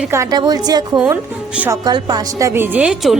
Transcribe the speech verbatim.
কাঁটা বলছে এখন সকাল পাঁচটা বেজে চল